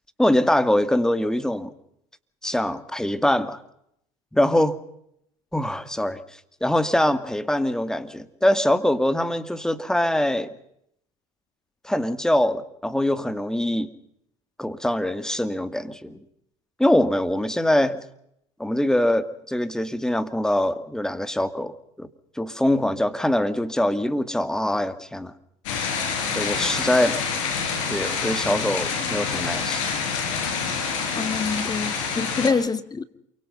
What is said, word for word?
那我觉得大狗也更多有一种像陪伴吧，然后哇，sorry，然后像陪伴那种感觉。但是小狗狗它们就是太太能叫了，然后又很容易狗仗人势那种感觉。因为我们我们现在我们这个这个街区经常碰到有两个小狗，就就疯狂叫，看到人就叫，一路叫啊！哎呦天呐，对我实在对对小狗没有什么耐心。嗯，对，我也是